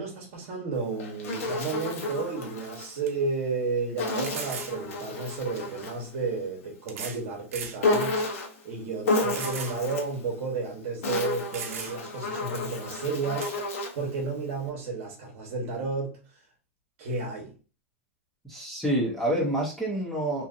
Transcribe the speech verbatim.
No estás pasando un gran momento y has eh, llamado para preguntarme sobre temas de, de cómo ayudarte y tal. Y yo te he recomendado un poco de antes de poner las cosas un poquito más serias, porque no miramos en las cartas del tarot qué hay. Sí, a ver, más que no